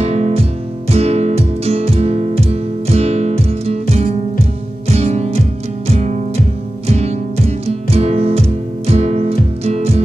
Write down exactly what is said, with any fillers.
(no speech)